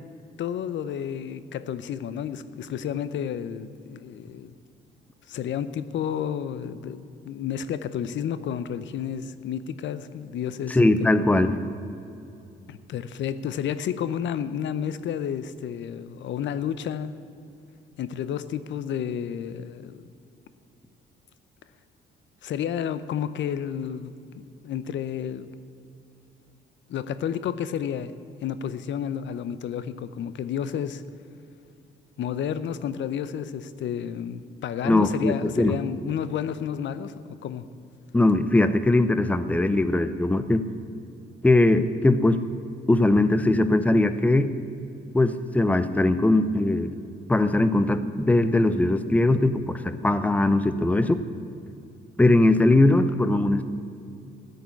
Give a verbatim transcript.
todo lo de catolicismo, ¿no? Exclusivamente eh, sería un tipo de mezcla de catolicismo con religiones míticas, dioses. Sí, que... tal cual. Perfecto, sería así como una, una mezcla de este, o una lucha entre dos tipos de... Sería como que el, entre lo católico, ¿qué sería? En oposición a lo, a lo mitológico, como que dioses modernos contra dioses este, paganos, no, ¿sería, ¿serían no. unos buenos, unos malos? ¿O cómo? No, fíjate que lo interesante del libro es como que, que, que pues usualmente sí se pensaría que pues se va a estar en, eh, para estar en contra de, de los dioses griegos, tipo por ser paganos y todo eso, pero en este libro forman una